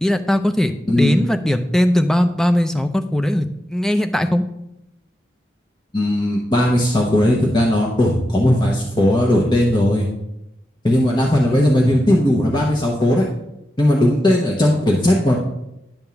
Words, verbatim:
Ý là tao có thể đến và điểm tên từng ba ba mươi sáu con phố đấy ở ngay hiện tại không? Ừm, ba mươi sáu phố đấy thực ra nó đổi có một vài phố nó đổi tên rồi. Thế nhưng mà đa phần là bây giờ mày tìm đủ là ba mươi sáu phố đấy, nhưng mà đúng tên ở trong quyển sách mà